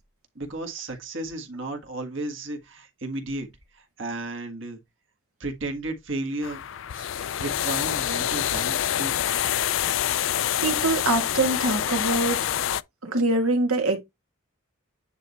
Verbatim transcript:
because success is not always uh, immediate, and uh, pretended failure require mental balance too. People often talk about clearing the